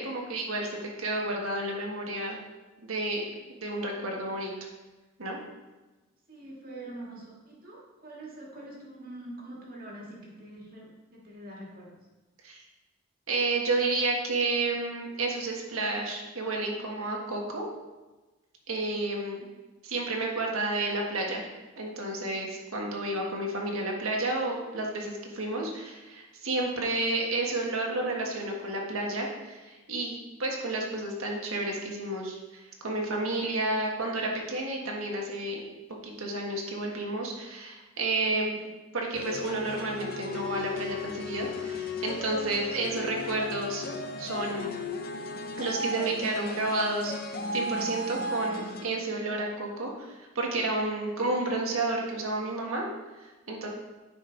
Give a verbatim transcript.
como que igual se te quedó guardado en la memoria de, de un recuerdo bonito, ¿no? Sí, fue hermoso. ¿Y tú? ¿Cuál es, cuál es tu, mm, como tu olor así que te, re- que te da recuerdos? Eh, yo diría que mm, esos splash que huelen como a coco, em, siempre me guarda de la playa. Entonces, cuando iba con mi familia a la playa o las veces que fuimos, siempre eso lo, lo relaciono con la playa y pues con las cosas tan chéveres que hicimos con mi familia cuando era pequeña y también hace poquitos años que volvimos, eh, porque pues uno normalmente no va a la playa tan seguido. Entonces esos recuerdos son los que se me quedaron grabados cien por ciento con ese olor a coco, porque era un, como un bronceador que usaba mi mamá. Entonces